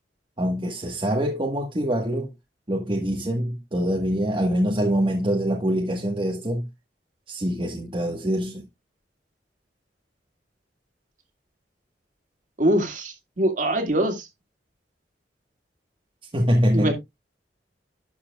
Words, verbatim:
Aunque se sabe cómo activarlo, lo que dicen todavía, al menos al momento de la publicación de esto, sigue sin traducirse. Uf, ay Dios. Me-